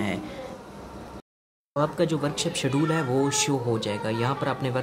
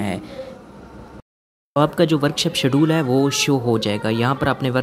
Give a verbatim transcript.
है। तो आपका जो वर्कशॉप शेड्यूल है वो शो हो जाएगा। यहाँ पर आपने